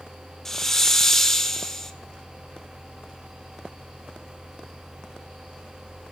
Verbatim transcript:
(no speech)